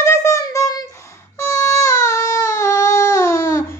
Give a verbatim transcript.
சொந்தம்